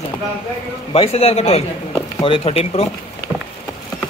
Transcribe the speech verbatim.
बाईस हज़ार का ट्वेल्व और ये थर्टीन प्रो